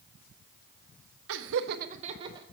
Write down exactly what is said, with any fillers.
(no speech)